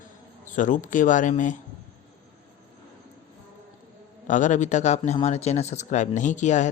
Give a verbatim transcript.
स्वरूप के बारे में। तो अगर अभी तक आपने हमारा चैनल सब्सक्राइब नहीं किया है